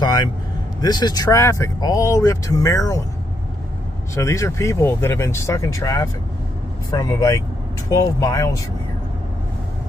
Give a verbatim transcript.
time, this is traffic all the way up to Maryland. So these are people that have been stuck in traffic from like twelve miles from here.